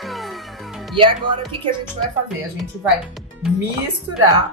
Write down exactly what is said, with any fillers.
E agora o que, que a gente vai fazer? A gente vai misturar